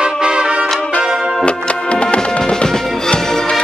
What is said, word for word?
(no speech)